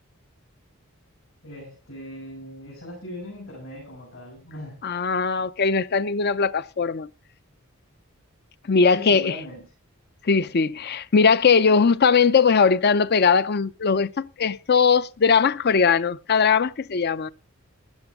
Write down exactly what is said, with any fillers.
Este, esa la estoy viendo en internet como tal. Ah, ok, no está en ninguna plataforma. Mira Sí, que, seguramente. sí, sí. Mira que yo justamente pues ahorita ando pegada con los, estos, estos dramas coreanos, dramas que se llaman.